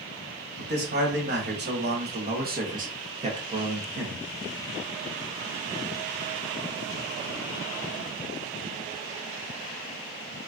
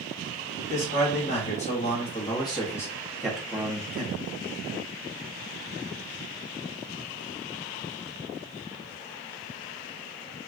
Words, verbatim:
This hardly mattered so long as the lower surface kept growing thinner.